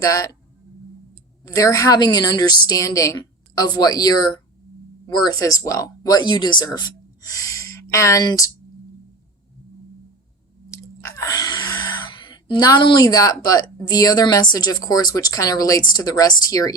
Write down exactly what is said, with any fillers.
that they're having an understanding of what you're worth as well, what you deserve. And not only that, but the other message, of course, which kind of relates to the rest here,